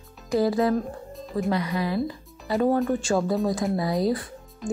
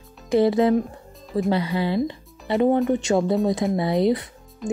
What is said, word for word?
tear them with my hand. I don't want to chop them with a knife.